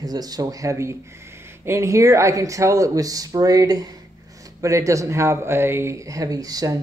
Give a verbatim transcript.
because it's so heavy. In here I can tell it was sprayed, but it doesn't have a heavy scent.